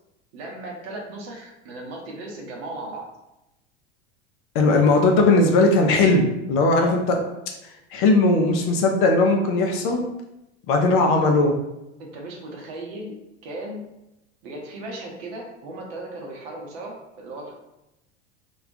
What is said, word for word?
لما الثلاث نسخ من المالتي فيرس اتجمعوا مع بعض. الم- الموضوع ده بالنسبه لي كان حلم، اللي هو عارف انت، حلم ومش مصدق ان هو ممكن يحصل، وبعدين راح عملوه. انت مش متخيل، كان بجد في مشهد كده هما الثلاثه كانوا بيحاربوا سوا، اللي هو